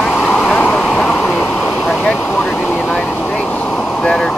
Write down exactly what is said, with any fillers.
companies are headquartered in the United States that are